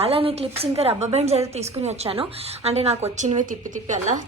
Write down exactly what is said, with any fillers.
అలానే క్లిప్స్ ఇంకా rubber bands అయితే తీసుకుని వచ్చాను. అంటే నాకు వచ్చినవి తిప్పి తిప్పి అలా